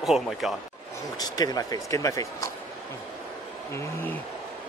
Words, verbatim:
Oh my god. Oh, just get in my face, get in my face. Mm.